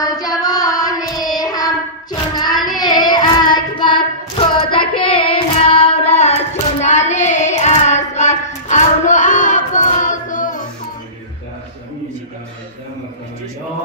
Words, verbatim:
जवाने हम चुनाले अकबर खुदा के नौरा चुनाले असगर औनो आपो